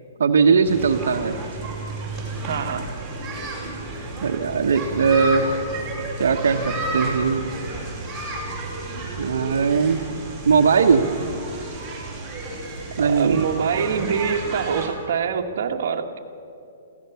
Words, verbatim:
और बिजली से चलता है। हाँ हाँ यार क्या क्या करते हैं। मोबाइल मोबाइल भी इसका हो सकता है उत्तर। और